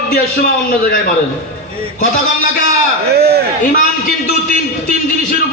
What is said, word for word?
দিয়ে সময় অন্য জায়গায় মারেন। কথা কন না কা? ঈমান কিন্তু তিন তিন জিনিসের